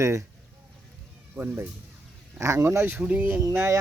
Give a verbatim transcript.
কোন ভাই আঙ্গনা ছুরি নাই